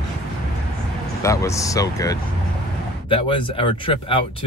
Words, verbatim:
That was so good. That was our trip out to